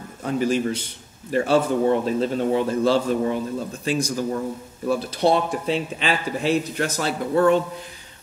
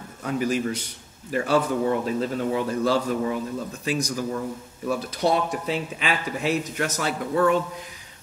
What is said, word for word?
unbelievers. They're of the world. They live in the world. They love the world. They love the things of the world. They love to talk, to think, to act, to behave, to dress like the world.